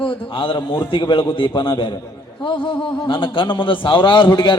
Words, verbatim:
ಆದ್ರ ಮೂರ್ತಿಗೆ ಬೆಳಗು ದೀಪನ ಬೇರೆ. ನನ್ನ ಕಣ್ಣು ಮುಂದೆ ಸಾವಿರಾರು ಹುಡುಗಿಯರು